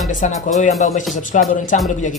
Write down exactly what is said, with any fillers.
Asante sana kwa wewe ambao umesha subscribe on time.